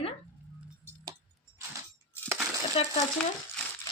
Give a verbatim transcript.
না, এটা একটা আছে